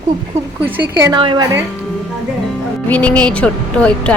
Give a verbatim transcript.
খুব খুব খুশি, খেয়ে নাও এবারে। ইভিনিং এই ছোট্ট একটু